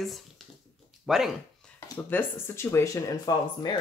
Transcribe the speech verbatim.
wedding. So this situation involves marriage.